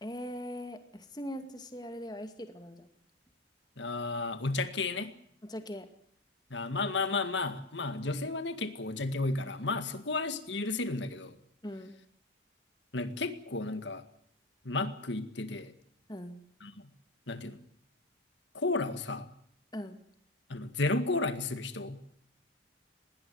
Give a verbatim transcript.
えー、普通に私、あれだよ、アイスティーとか飲んじゃう。あー、お茶系ね。お茶系。あー、まあまあまあまあ、まあ女性はね、結構お茶系多いから、まあそこは許せるんだけど、うん。なんか結構なんか、マック行ってて、うん。なんていうの、コーラをさ、うん。あの、ゼロコーラにする人